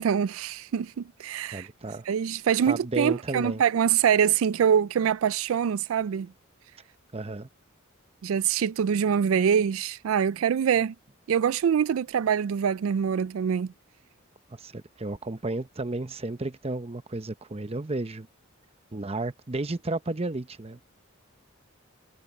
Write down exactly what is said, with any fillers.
Então, Deve tá, faz, faz tá muito bem tempo que eu não também. pego uma série assim que eu, que eu me apaixono, sabe? Aham. Já assisti tudo de uma vez. Ah, eu quero ver. E eu gosto muito do trabalho do Wagner Moura também. Nossa, ele- eu acompanho também sempre que tem alguma coisa com ele, eu vejo. Narco, desde Tropa de Elite, né?